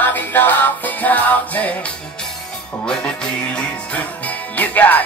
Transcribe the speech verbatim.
I'm enough for counting when the deal is good. You got